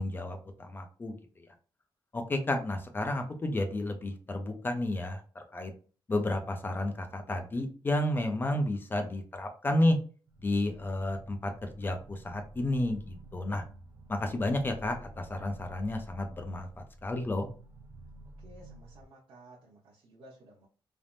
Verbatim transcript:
tanggung jawab utamaku gitu ya. Oke Kak, nah sekarang aku tuh jadi lebih terbuka nih ya terkait beberapa saran Kakak tadi yang memang bisa diterapkan nih di eh, tempat kerjaku saat ini gitu. Nah, makasih banyak ya Kak atas saran-sarannya sangat bermanfaat sekali loh. Oke, sama-sama Kak. Terima kasih juga sudah mau